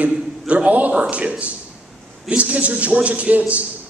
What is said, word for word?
They're all of our kids. These kids are Georgia kids.